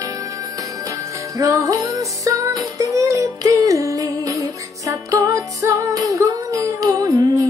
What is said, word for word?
Ronson tilip-tilip, sakot son gunyi-unyi.